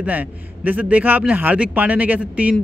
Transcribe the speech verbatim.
जैसे देखा आपने हार्दिक पांड्या ने कैसे तीन